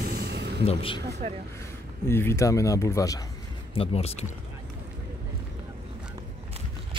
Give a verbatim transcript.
Dobrze. Na serio. I witamy na bulwarze nadmorskim.